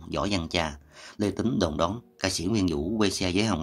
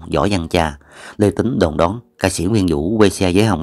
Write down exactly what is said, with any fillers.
Võ Văn Cha, Lê Tính đồn đón ca sĩ Nguyên Vũ quê xe với Hồng